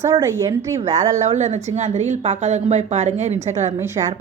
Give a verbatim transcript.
சாரோட என்ட்ரி வேற லெவலில் இருந்துச்சுங்க. அந்த ரீல் பார்க்காதவங்க போய் பாருங்கள். இன்ஸ்டாகிராமே ஷேர்